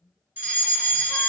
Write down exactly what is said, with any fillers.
(no speech)